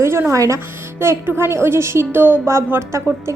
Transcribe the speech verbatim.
প্রয়োজন হয় না। তো একটুখানি ওই যে সিদ্ধ বা ভর্তা করতে